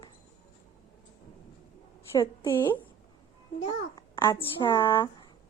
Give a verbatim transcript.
সত্যি? আচ্ছা